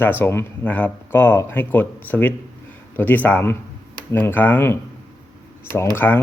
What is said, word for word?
สะสมนะครับก็ให้กดสวิตช์ตัวที่สามหนึ่งครั้งสองครั้ง